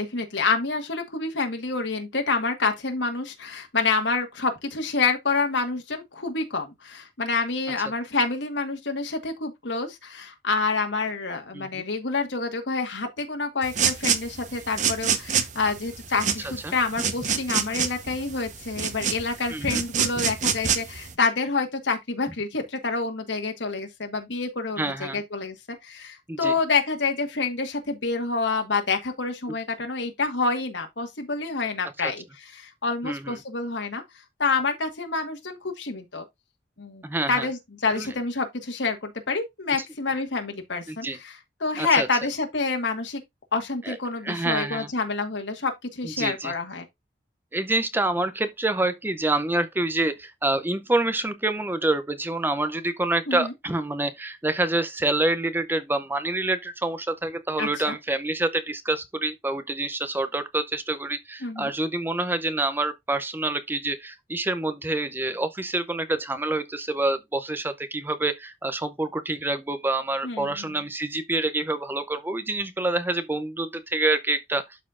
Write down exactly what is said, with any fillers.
Definitely. আমি আসলে খুবই ফ্যামিলি ওরিয়েন্টেড। আমার কাছের মানুষ মানে আমার সবকিছু শেয়ার করার মানুষজন খুবই কম। মানে আমি আচ্ছা, আমার আচ্ছা। ফ্যামিলির মানুষজনের সাথে খুব ক্লোজ। আর আমার আ হু, মানে হু। রেগুলার যোগাযোগ হয় হাতে গোনা কয়েকটা ফ্রেন্ডের সাথে। তারপরেও আ যেহেতু চাকরি আচ্ছা, আচ্ছা। সূত্রে আমার পোস্টিং আমার এলাকায়ই হয়েছে। এবার এলাকার হু, হু। ফ্রেন্ড গুলো দেখা যায় যে তাদের হয়তো চাকরি-বাকরির ক্ষেত্রে তারা অন্য জায়গায় চলে গেছে বা বিয়ে করে অন্য হ্যাঁ, হ্যাঁ। জায়গায় চলে গেছে। তো জি। দেখা যায় যে ফ্রেন্ডের সাথে বের হওয়া বা দেখা করে হু, সময় কাটানো এইটা হয়ই না। পসিবলই হয় না আচ্ছা, প্রায়। আচ্ছা। হুম, অলমোস্ট হুম। পসিবল হয় না। তো আমার কাছের মানুষজন খুব সীমিত। উম হ্যাঁ, হ্যাঁ। তাদের যাদের মানে সাথে আমি সবকিছু শেয়ার করতে পারি। জি, মেক্সিমামই ফ্যামিলি পারসন। জি। তো আচ্ছা, হ্যাঁ, আচ্ছা। তাদের সাথে মানসিক অ্যা অশান্তির কোনো বিষয়, হ্যাঁ, কোনো হ্যাঁ। ঝামেলা হইলে সবকিছুই জি, শেয়ার জি। করা হয়। এই জিনিসটা আমার ক্ষেত্রে হয় কি যে আমি আরকি ওই যে আ ইনফরমেশন কেমন ওইটার উপরে যেমন আমার যদি কোনো হু, একটা হু। মানে দেখা যায় সেলারি রিলেটেড বা মানি রিলেটেড সমস্যা থাকে তাহলে ওইটা আচ্ছা। আমি ফ্যামিলির সাথে ডিসকাস করি বা ওইটা জিনিসটা সর্ট আউট করার চেষ্টা করি। হু, হু। আর যদি মনে হয় যে না আমার পার্সোনাল আরকি যে ইসের মধ্যে যে অফিসের কোনো একটা ঝামেলা হইতেছে বা বসের সাথে কিভাবে আ সম্পর্ক ঠিক রাখবো বা আমার হুম, হুম, পড়াশোনায় হুম। আমি সিজিপিএ টা কিভাবে ভালো করবো ওই জিনিসগুলা দেখা যায় বন্ধুদের থেকে আরকি একটা